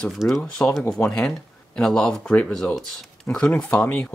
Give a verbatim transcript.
of Rue, solving with one hand, and a lot of great results, including Fami,